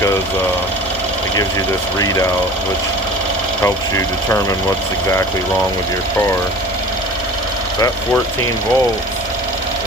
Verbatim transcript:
because uh, it gives you this readout, which helps you determine what's exactly wrong with your car. That fourteen volts